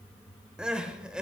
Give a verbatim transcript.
(no speech)